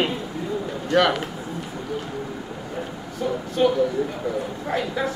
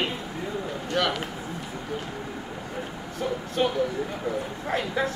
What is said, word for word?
Yeah. So, so, right, that's